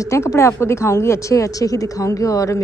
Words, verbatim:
जितने कपड़े आपको दिखाऊंगी अच्छे अच्छे ही दिखाऊंगी और